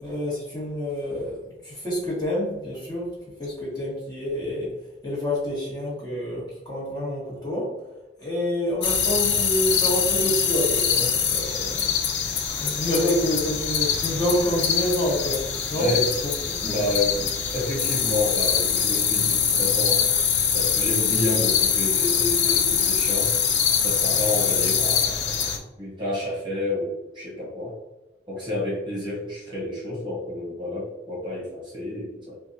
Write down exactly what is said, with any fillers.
Euh, c'est une, euh, tu fais ce que tu aimes, bien sûr, tu fais ce que tu aimes qui est l'élevage des chiens que, qui compte vraiment pour toi. Et en même temps, ça remplit aussi avec. Donc, euh, je dirais que c'est une, une bonne combinaison en fait. Non? Eh, bah, effectivement, bah, je me suis dit tout à l'heure, euh, que j'aime bien m'occuper des, des, des, des chiens. Ça, ça va, on va dire, à une tâche à faire ou je sais pas quoi. Donc c'est avec plaisir que je ferai les choses, donc euh, voilà, pourquoi pas y foncer et tout ça.